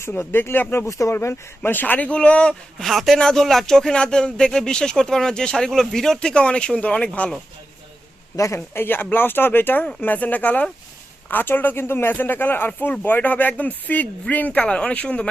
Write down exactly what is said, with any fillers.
সুন্দর, দেখলে আপনারা বুঝতে পারবেন। মানে শাড়িগুলো হাতে না ধরলে আর চোখে না দেখলে বিশ্বাস করতে পারবেন না যে শাড়িগুলো ভিডিওর থেকে অনেক সুন্দর, অনেক ভালো। দেখেন এই যে ব্লাউজটা হবে এটা ম্যাজেন্ডা কালার, আঁচলটা কিন্তু ম্যাজেন্ডা কালার, আর ফুল বডিটা হবে একদম সি গ্রিন কালার, অনেক সুন্দর।